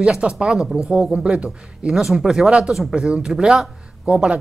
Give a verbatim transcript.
Ya estás pagando por un juego completo y no es un precio barato, es un precio de un triple A, como para